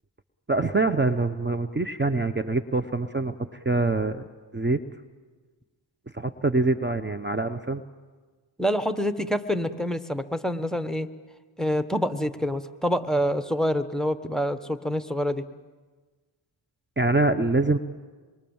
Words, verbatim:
لا الصينية واحدة، ما ما قلتليش يعني، يعني انا جبت طاسة مثلا واحط فيها زيت، بس احط دي زيت بقى يعني معلقة مثلا. لا لا، حط زيت يكفي انك تعمل السمك. مثلا مثلا ايه، آه طبق زيت كده مثلا، طبق آه صغير اللي هو بتبقى السلطانية الصغيرة دي. يعني انا لازم